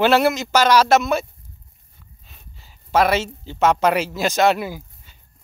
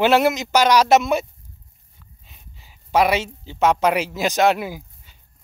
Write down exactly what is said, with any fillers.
Muna nga iparada mo. Parade, ipaparade niya sa ano eh.